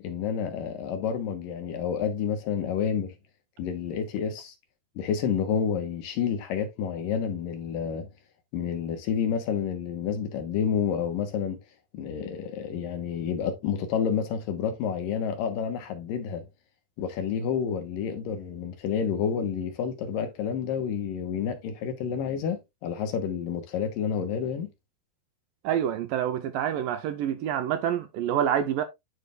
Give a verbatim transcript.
ان انا ابرمج يعني او ادي مثلا اوامر للاي تي اس بحيث ان هو يشيل حاجات معينه من ال من السي في مثلا اللي الناس بتقدمه، او مثلا يعني يبقى متطلب مثلا خبرات معينه اقدر انا احددها واخليه هو اللي يقدر من خلاله هو اللي يفلتر بقى الكلام ده وينقي الحاجات اللي انا عايزها على حسب المدخلات اللي انا هقولها له يعني. ايوه، انت لو بتتعامل مع شات جي بي تي عامه اللي هو العادي بقى